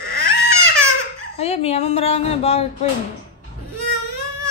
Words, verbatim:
అయ్యో మీ అమ్మమ్మ రాగానే బాగా ఎక్కువైంది.